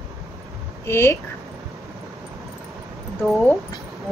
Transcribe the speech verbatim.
एक, दो